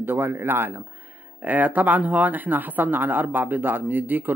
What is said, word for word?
دول العالم. طبعا هون احنا حصلنا على اربع بيضات من الديكور